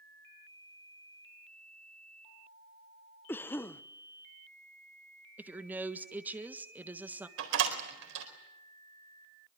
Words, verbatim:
If your nose itches, it is a sign.